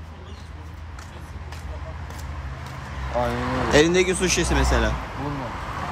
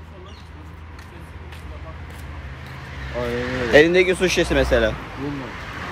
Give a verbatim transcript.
Aynen öyle. Elindeki su şişesi mesela. Bunlar.